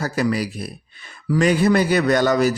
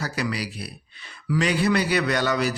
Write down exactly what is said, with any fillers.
থাকে মেঘে, মেঘে মেঘে বেলা বেঁধে